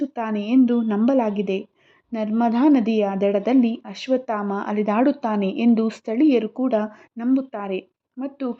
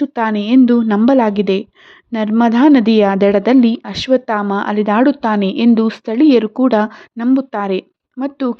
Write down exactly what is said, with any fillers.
ಸಾಗಿಸುತ್ತಾನೆ ಎಂದು ನಂಬಲಾಗಿದೆ. ನರ್ಮದಾ ನದಿಯ ದಡದಲ್ಲಿ ಅಶ್ವತ್ಥಾಮ ಅಲೆದಾಡುತ್ತಾನೆ ಎಂದು ಸ್ಥಳೀಯರು ಕೂಡ ನಂಬುತ್ತಾರೆ ಮತ್ತು